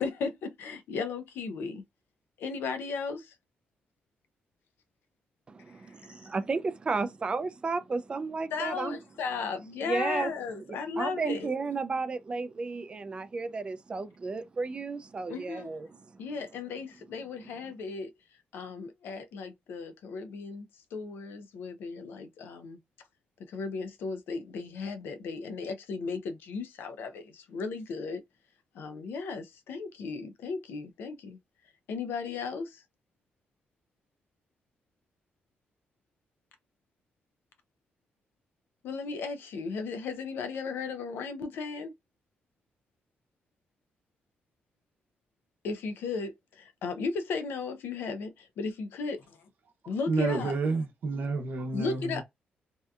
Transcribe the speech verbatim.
Yellow kiwi. Anybody else? I think it's called soursop or something like that. Soursop, yes, yes, I love I've been it. hearing about it lately, and I hear that it's so good for you. So mm-hmm. yes, yeah, and they they would have it um at like the Caribbean stores where they're like um the Caribbean stores. They they have that they and they actually make a juice out of it. It's really good. Um, yes, thank you, thank you, thank you. Anybody else? Well, let me ask you, have, has anybody ever heard of a rambutan? If you could, um, you could say no if you haven't, but if you could, look never, it up. Never, never. Look it up.